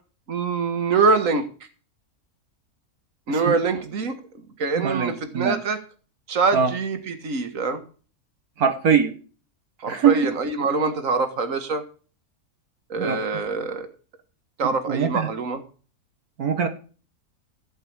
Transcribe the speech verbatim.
نيورالينك. نيورالينك دي كأن في دماغك تشات آه. جي بي تي، فاهم؟ حرفيا حرفيا اي معلومه انت تعرفها يا باشا، آه، تعرف اي وممكن معلومه وممكن